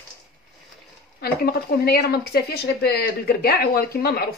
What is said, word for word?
انا كما كتقول هنايا راه ما مكتفياش غير بالكركاع، هو كما معروف